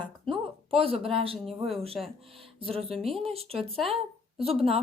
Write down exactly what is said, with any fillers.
Так, ну, по зображенні ви вже зрозуміли, що це зубна